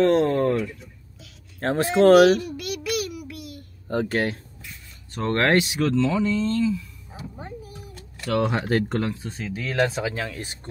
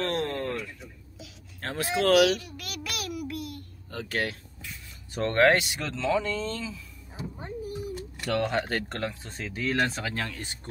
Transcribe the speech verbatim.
Kamu school? Okay. So guys, good morning. Good morning. So hatid ko lang to si Dylan sa kanyang school.